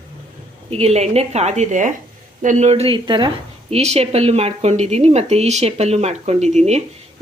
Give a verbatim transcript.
ಈಗಿಲ್ಲ ಎಣ್ಣೆ ಕಾದಿದೆ. ನಾನು ನೋಡ್ರಿ ಈ ಥರ ಈ ಶೇಪಲ್ಲೂ ಮಾಡ್ಕೊಂಡಿದ್ದೀನಿ ಮತ್ತು ಈ ಶೇಪಲ್ಲೂ ಮಾಡ್ಕೊಂಡಿದ್ದೀನಿ.